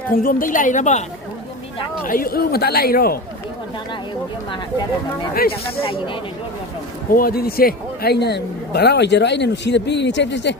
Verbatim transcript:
Kung yun day lay na ba? Ay, ư mà ta lay rồi. Ô, đi đi xe. Anh này, bảo là ở giờ đó anh này nó chỉ là bi đi xe đi xe.